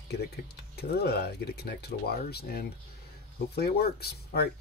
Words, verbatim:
get it, uh, get it connected to the wires, and hopefully it works. All right.